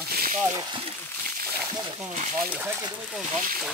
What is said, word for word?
Có gì? Có được con thỏ gì hết cái đúng với con thỏ.